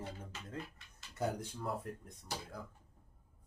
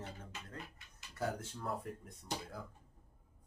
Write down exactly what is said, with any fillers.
yerden bilerek. Kardeşim mahvetmesin burayı.